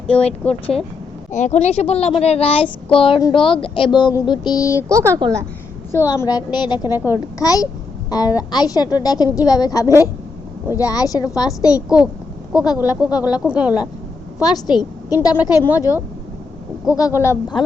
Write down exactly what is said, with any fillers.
Wait করছে। এখন এসে বললাম আমাদের রাইস, কর্ন ডগ এবং দুটি কোকা কোলা। সো আমরা দেখেন এখন খাই। আর আয়শা তো দেখেন কীভাবে খাবে। ওই যে আয়শা তো ফার্স্টেই কোক কোকা কোলা কোকা কোলা কোকা কোলা ফার্স্টেই, কিন্তু আমরা খাই মজো কোকা কোলা ভালো।